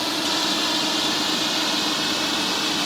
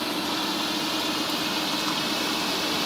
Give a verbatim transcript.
(no speech)